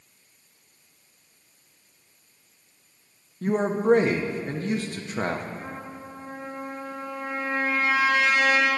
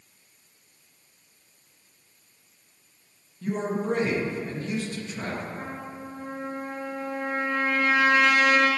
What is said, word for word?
You are brave and used to travel.